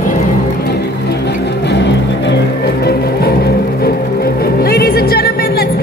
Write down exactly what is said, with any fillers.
(no speech)